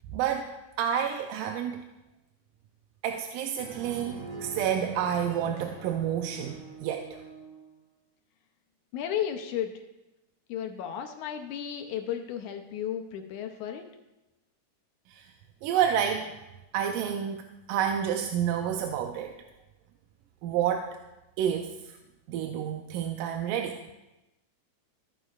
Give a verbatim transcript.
But I haven't explicitly said I want a promotion yet. Maybe you should. Your boss might be able to help you prepare for it. You are right. I think I'm just nervous about it. What if they don't think I'm ready?